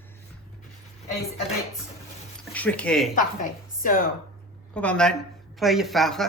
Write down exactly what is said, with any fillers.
is a bit tricky. Faffy. So, come on then, play your faff.